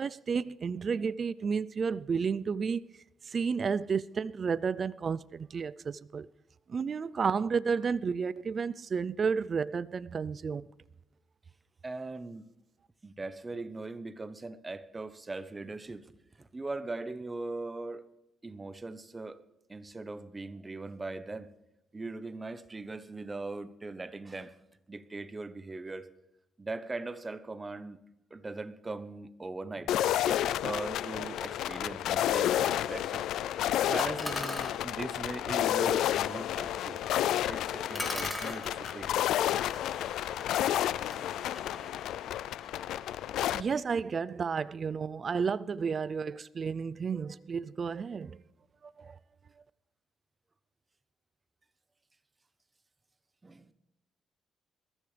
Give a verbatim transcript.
Take integrity, it means you are willing to be seen as distant rather than constantly accessible. And you know, calm rather than reactive and centered rather than consumed. And that's where ignoring becomes an act of self leadership. You are guiding your emotions uh, instead of being driven by them. You recognize triggers without uh, letting them dictate your behaviors. That kind of self command doesn't come overnight. It comes through experience, mistakes, and reflection. Balance in this way is uh, not passive, it's intentional discipline. Yes, I get that, you know. I love the way are you explaining things. Please go ahead.